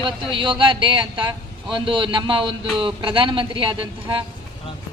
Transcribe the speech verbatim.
ಇವತ್ತು ಯೋಗ ಡೇ ಅಂತ ಒಂದು ನಮ್ಮ ಒಂದು ಪ್ರಧಾನಮಂತ್ರಿ ಆದಂತಹ